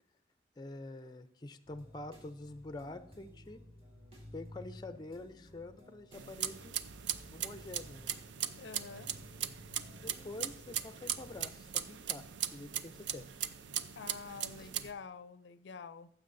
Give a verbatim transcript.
é, quis tampar todos os buracos, a gente vem com a lixadeira lixando para deixar a parede homogênea. Né? Uhum. Depois é só cair com o braço, só pintar, do jeito que você quer. Ah, legal, legal.